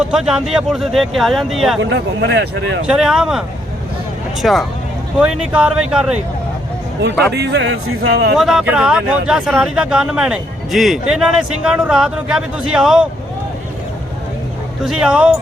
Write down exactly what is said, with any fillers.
ਉੱਥੋਂ ਜਾਂਦੀ ਆ ਪੁਲਿਸ ਦੇਖ ਕੇ ਆ ਜਾਂਦੀ ਆ। ਗੁੰਡਾ ਘੁੰਮ ਰਿਹਾ ਸ਼ਰੇਆਮ ਸ਼ਰੇਆਮ। ਅੱਛਾ, ਕੋਈ ਨਹੀਂ ਕਾਰਵਾਈ ਕਰ ਰਹੀ। ਉਹਦਾ ਭਰਾ ਫੌਜਾ ਸਰਾਰੀ ਦਾ ਗਨਮੈਨ ਹੈ ਜੀ। ਇਹਨਾਂ ਨੇ ਸਿੰਘਾਂ ਨੂੰ ਰਾਤ ਨੂੰ ਕਿਹਾ ਵੀ ਤੁਸੀਂ ਆਓ ਤੁਸੀਂ ਆਓ